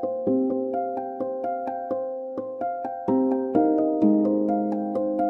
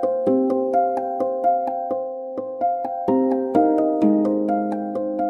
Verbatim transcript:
(no speech)